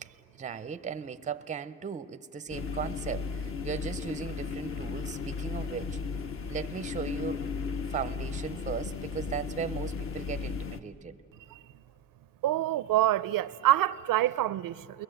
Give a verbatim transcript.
Right, and makeup can too. It's the same concept. You're just using different tools. Speaking of which, let me show you foundation first because that's where most people get intimidated. Oh god, yes. I have tried foundation.